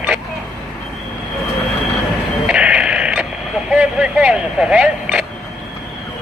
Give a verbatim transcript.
The four three four, you said, right?